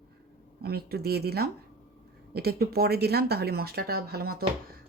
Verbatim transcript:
আমি একটু দিয়ে দিলাম, এটা একটু পরে দিলাম তাহলে মশলাটা ভালো মতো